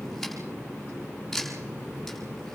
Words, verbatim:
(no speech)